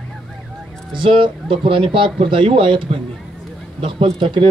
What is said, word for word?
زه د قرآن پاک پر دا یو آیت باندې د خپل تقریر